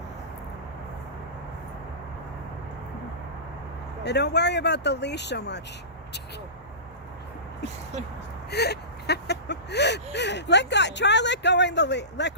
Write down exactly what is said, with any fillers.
And don't worry about the leash so much. Let go. Try let going the leash. Let